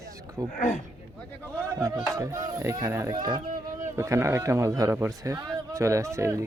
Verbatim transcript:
খুব এখানে আরেকটা, ওইখানে আরেকটা মাছ ধরা পড়ছে, চলে আসছে এই